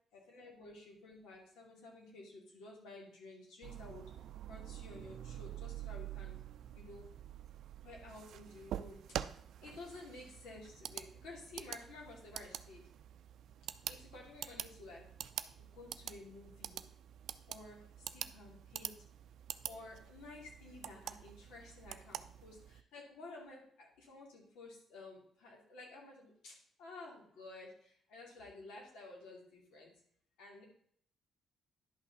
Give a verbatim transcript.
I think everybody should bring like seven seven k to, to just buy drinks, drinks that would hurt you on your throat, just so that we can, you know, wear out in the road. It doesn't make sense to me. Because see, my former was never a say, if you continue money to like go to a movie or sip and paint or nice things that are interesting I can post. Like what am I if I want to post um like I'm going to oh god. I just feel like the lifestyle was just different. And